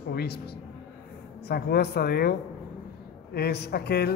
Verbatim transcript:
obispos. San Judas Tadeo es aquel